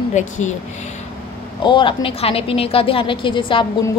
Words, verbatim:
रखिए और अपने खाने पीने का ध्यान रखिए। जैसे आप गुनगुन